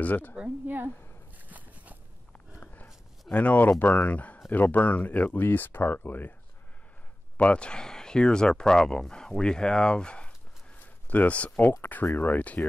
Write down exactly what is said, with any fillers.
Is it? Burn, yeah. I know it'll burn. It'll burn at least partly. But here's our problem. We have this oak tree right here.